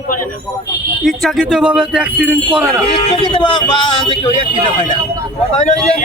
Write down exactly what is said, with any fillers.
ইচ্ছাকৃতভাবে তো অ্যাক্সিডেন্ট করে না, ইচ্ছাকৃতভাবে